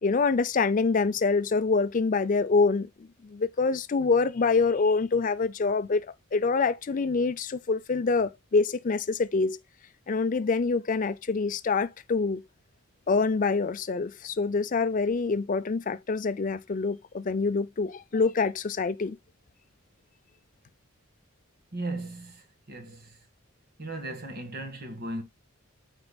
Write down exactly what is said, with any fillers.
you know understanding themselves or working by their own. Because to work by your own, to have a job, it it all actually needs to fulfill the basic necessities, and only then you can actually start to earn by yourself. So these are very important factors that you have to look when you look to look at society. Yes, yes. You know, there's an internship going.